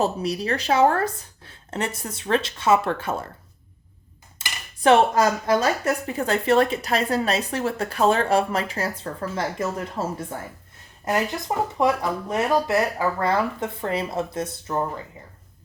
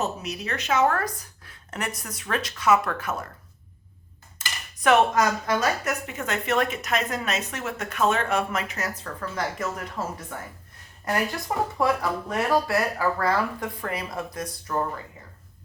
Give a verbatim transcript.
called Meteor Showers, and it's this rich copper color. So um, I like this because I feel like it ties in nicely with the color of my transfer from that Gilded Home design. And I just want to put a little bit around the frame of this drawer right here.